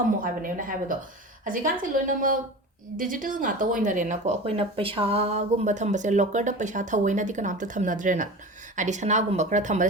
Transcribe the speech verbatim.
mo hai bane na hai bado hajikan se loina ma digital nga to oina re na ko akoina paisa gumba thamba se locker da paisa thawai na di kana ta thamna dre na adi sana gumba khara thamba